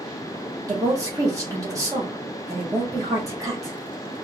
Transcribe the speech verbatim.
It won't screech under the saw, and it won't be hard to cut.